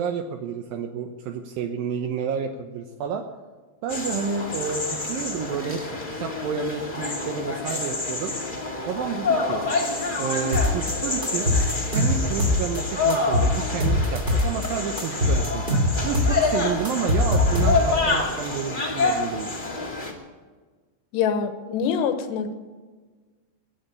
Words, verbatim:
neler yapabiliriz, hani bu çocuk sevgiliyle ilgili neler yapabiliriz falan. Ben de hani e, düşünüyordum böyle, kitap boyama etkinlikleri vesaire yapıyordum. Babam dedi ki, e, çocuklar için kendi günü düzenlemesi konusunda bir kendimiz yaptık ama sadece çocuklar için. Ben çok sevindim ama ya altından kalkmaktan böyle düşünüyorum. Ya niye altına